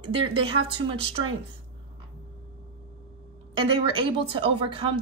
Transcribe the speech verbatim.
they they have too much strength. And they were able to overcome